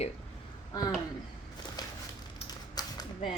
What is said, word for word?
Um, then